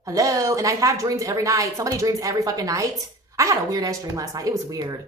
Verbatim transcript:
Hello? And I have dreams every night. Somebody dreams every fucking night. I had a weird ass dream last night. It was weird.